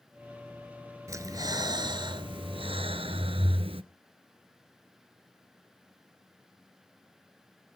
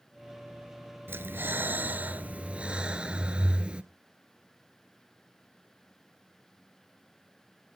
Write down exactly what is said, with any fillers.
(no speech)